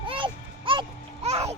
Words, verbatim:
Hey, hey, hey.